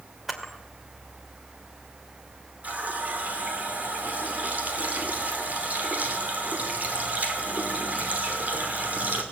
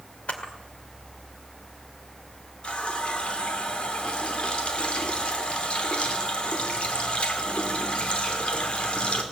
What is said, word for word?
(no speech)